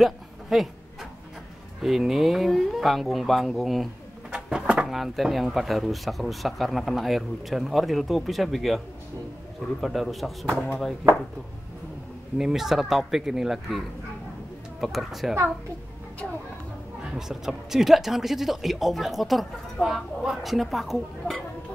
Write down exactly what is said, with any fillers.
Udah, hei, ini panggung-panggung pengantin yang pada rusak-rusak karena kena air hujan. Or ditutupi saya pikir ya. Jadi pada rusak semua kayak gitu tuh. Ini Mister Topik ini lagi bekerja. Mister Topik. Tidak, jangan ke situ itu. Ya Allah, kotor. Sini paku.